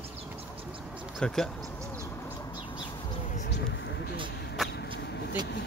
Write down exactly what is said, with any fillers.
Kakak.